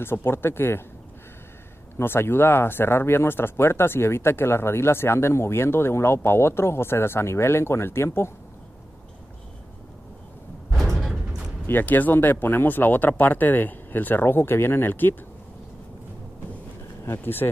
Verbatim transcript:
El soporte que nos ayuda a cerrar bien nuestras puertas y evita que las radilas se anden moviendo de un lado para otro o se desanivelen con el tiempo. Y aquí es donde ponemos la otra parte del cerrojo que viene en el kit. Aquí se